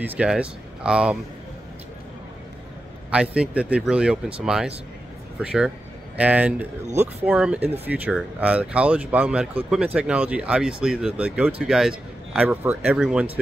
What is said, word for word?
these guys. Um, I think that they've really opened some eyes, for sure. And look for them in the future. Uh, the College of Biomedical Equipment Technology, obviously the, the go-to guys I refer everyone to.